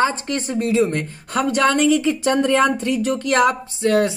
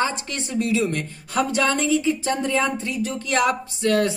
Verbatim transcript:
आज के इस वीडियो में हम जानेंगे कि चंद्रयान थ्री जो कि आप